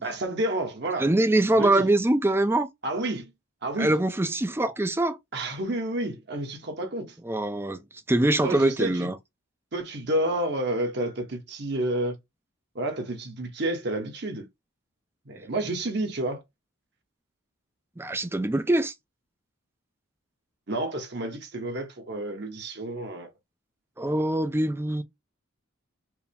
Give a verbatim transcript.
Bah, ça me dérange, voilà. Un éléphant dans la maison, carrément? Ah oui, ah oui. Elle ronfle si fort que ça? Ah oui, oui, oui. Ah, mais tu te rends pas compte. Oh, t'es méchante avec elle, là. Toi, tu dors, euh, t'as t'as tes petits, euh, voilà, t'as tes petites boules qui est, t'as l'habitude. Mais moi, je subis, tu vois. Bah, achète-toi des boules caisses. Non, parce qu'on m'a dit que c'était mauvais pour euh, l'audition. euh. Oh, bébou.